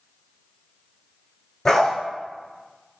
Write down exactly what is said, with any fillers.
(no speech)